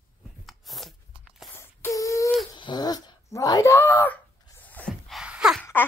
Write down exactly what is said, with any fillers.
Ryder?